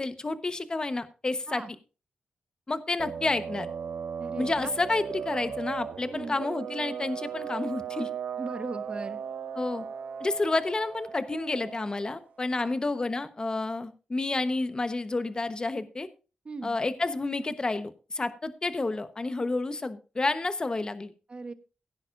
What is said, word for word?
असेल छोटीशी का होईना हां. टेस्टसाठी, मग ते नक्की ऐकणार. अरे म्हणजे वाह! असं काहीतरी करायचं ना, आपले पण हं. कामं होतील आणि त्यांचे पण कामं होतील. बरोबर. हो. म्हणजे सुरुवातीला ना पण कठीण गेलं ते आम्हाला. पण आम्ही दोघं ना अ, मी आणि माझे जोडीदार जे आहेत ते हं. अ, एकाच भूमिकेत राहिलो. सातत्य ठेवलं आणि हळू-हळू सगळ्यांना सवय लागली. अरे